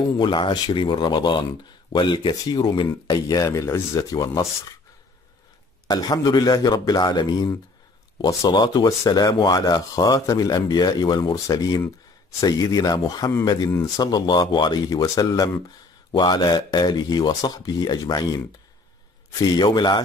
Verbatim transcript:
يوم العاشر من رمضان والكثير من أيام العزة والنصر. الحمد لله رب العالمين، والصلاة والسلام على خاتم الأنبياء والمرسلين سيدنا محمد صلى الله عليه وسلم وعلى آله وصحبه أجمعين. في يوم العاشر